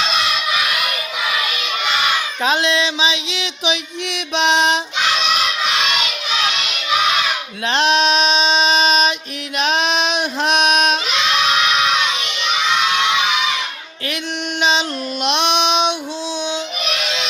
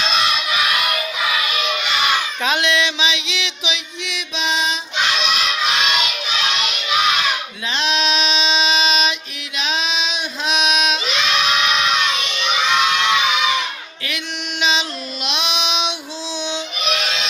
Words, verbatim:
কালেমায়ে তয়্যিবা লা ইলাহা ইল্লাল্লাহু